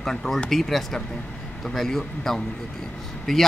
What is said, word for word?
Control D press करते हैं तो वैल्यू डाउन ही होती है। तो ये